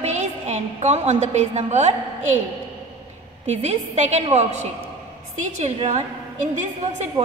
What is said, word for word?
page and come on the page number eight. This is second worksheet. See children, in this worksheet